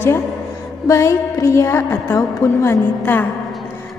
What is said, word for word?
baik pria ataupun wanita.